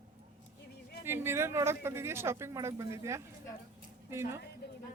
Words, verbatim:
ನೀನು ಮಿರರ್ ನೋಡಕ್ ಬಂದಿದ್ಯಾ ಶಾಪಿಂಗ್ ಮಾಡಕ್ ಬಂದಿದ್ಯಾ ನೀನು?